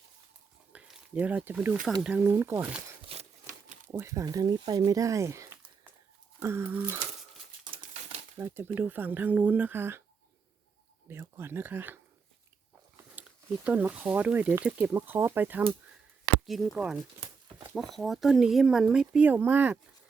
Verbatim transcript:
เดี๋ยวเราจะมาดูฝั่งทางนู้นก่อนโอ้ยฝั่งทางนี้ไปไม่ได้อ่าเราจะมาดูฝั่งทางนู้นนะคะเดี๋ยวก่อนนะคะมีต้นมะขอด้วยเดี๋ยวจะเก็บมะขอไปทำกินก่อนมะขอต้นนี้มันไม่เปรี้ยวมาก